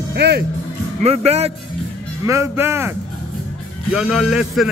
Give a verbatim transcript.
Hey, move back, move back. You're not listening.